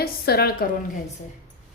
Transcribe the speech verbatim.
सरळ करून घ्यायचंय.